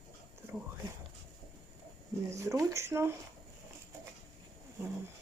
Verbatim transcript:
Трохи незручно.